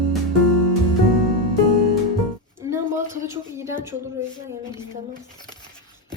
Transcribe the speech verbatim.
İnan bal tadı çok iğrenç olur, o yüzden yemek istemez.